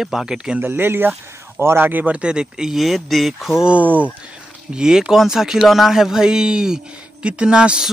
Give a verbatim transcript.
pocket के अंदर ले लिया और आगे बढ़ते देखते, ये देखो ये कौन सा खिलौना है भाई, कितना